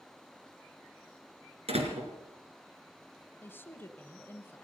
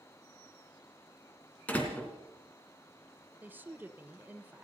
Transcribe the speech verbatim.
They suited him in fact.